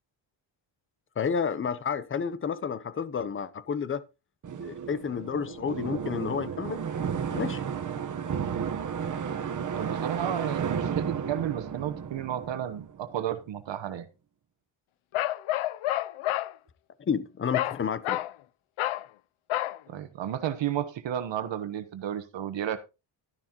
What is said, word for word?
فهي مش عارف، هل انت مثلا هتفضل مع كل ده شايف ان الدوري السعودي ممكن ان هو يكمل؟ ماشي. بصراحة يعني مش فكرة يكمل، بس خلينا متفقين إن هو فعلا أقوى دوري في المنطقة حاليا. اكيد انا متفق معاك في ده. طيب عامة في ماتش كده النهاردة بالليل في الدوري السعودي، إيه رأيك